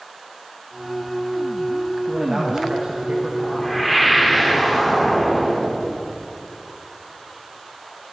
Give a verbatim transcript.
Doing another stretch of paper pop.